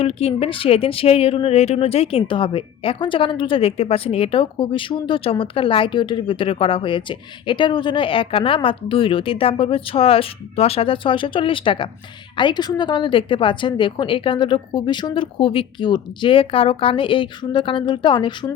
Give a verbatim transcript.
কিনবেন সেদিন সেই রেট অনুযায়ী কিনতে হবে। এখন যে কানের দুলটা দেখতে পাচ্ছেন এটাও খুবই সুন্দর চমৎকার লাইট ওয়েটের ভিতরে করা হয়েছে। এটার ওজনে এক আনা মাত্র দুই রতির দাম পড়বে ছয় দশ হাজার ছয়শো চল্লিশ টাকা। আরেকটি সুন্দর কানের দুল দেখতে পাচ্ছেন, দেখুন এই কানের দুলটা খুবই সুন্দর, খুবই কিউট। যে কারো কানে এই সুন্দর কানের দুলটা অনেক সুন্দর